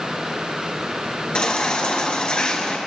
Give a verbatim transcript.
(no speech)